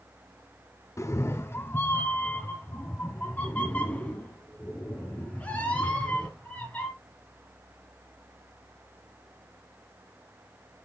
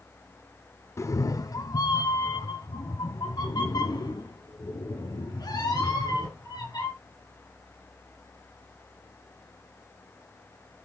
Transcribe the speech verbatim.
(no speech)